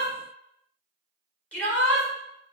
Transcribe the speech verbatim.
Get off!